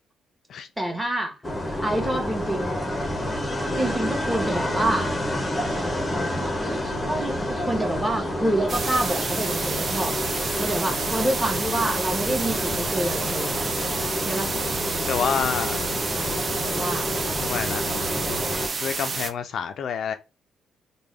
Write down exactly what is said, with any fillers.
แต่ถ้าไอซ์ชอบจริงๆจริงๆทุกคนจะแบบว่าคนจะแบบว่าคุยแล้วก็กล้าบอกเขาไปตรงๆชอบเขาจะว่าเพราะด้วยความที่ว่าเราไม่ได้มีสิทธิ์ไปเจออะไรเลยใช่ไหมแต่ว่าว่าว่านะด้วยกำแพงภาษาด้วยอะไร